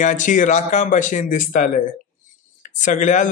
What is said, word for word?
याची राखां भाशेन दिसताले. सगळ्या